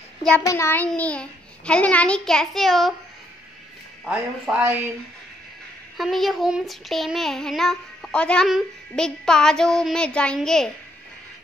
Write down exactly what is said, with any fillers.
जहाँ पे नानी है। हेलो नानी, कैसे हो? I am fine. हम ये होम स्टे में है ना, और हम बिग पाजो में जाएंगे।